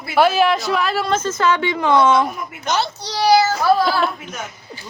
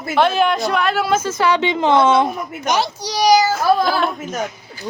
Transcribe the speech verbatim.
Oh, Joshua, anong masasabi mo? Thank you!